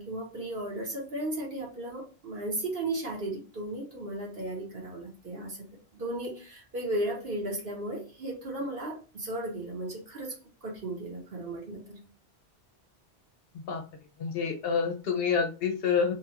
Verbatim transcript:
किंवा pre order सगळ्यांसाठी आपलं मानसिक आणि शारीरिक दोन्ही तुम्हाला तयारी करावं लागते. असं दोन्ही वेगवेगळ्या फील्ड असल्यामुळे हे थोडं मला जड गेलं, म्हणजे खरंच खूप कठीण गेलं खरं म्हटलं तर. बापरे! म्हणजे अ, तुम्ही अगदीच अ